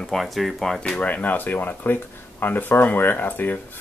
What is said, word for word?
point three point three right now. So you want to click on the firmware after you